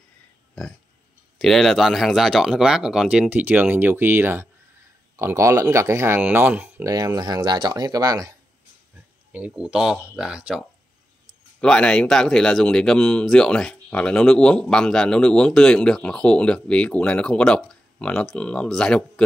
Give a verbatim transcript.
Đấy. Thì đây là toàn hàng già chọn các bác, còn trên thị trường thì nhiều khi là còn có lẫn cả cái hàng non. Đây em là hàng già chọn hết các bác này. Những cái củ to già chọn. Loại này chúng ta có thể là dùng để ngâm rượu này, hoặc là nấu nước uống, băm ra nấu nước uống tươi cũng được, mà khô cũng được, vì cái củ này nó không có độc mà nó nó giải độc.